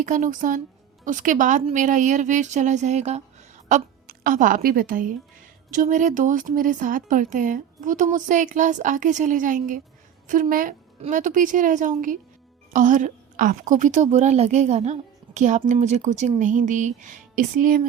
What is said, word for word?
का नुकसान, उसके बाद मेरा ईयर वेस्ट चला जाएगा। अब अब आप ही बताइए, जो मेरे दोस्त मेरे साथ पढ़ते हैं वो तो मुझसे एक क्लास आगे चले जाएंगे, फिर मैं मैं तो पीछे रह जाऊंगी। और आपको भी तो बुरा लगेगा ना कि आपने मुझे कोचिंग नहीं दी, इसलिए